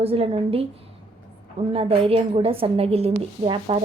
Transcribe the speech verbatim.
రోజుల నుండి ఉన్న ధైర్యం కూడా సన్నగిల్లింది. వ్యాపారం